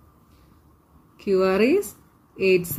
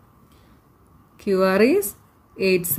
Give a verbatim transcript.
Q R is eight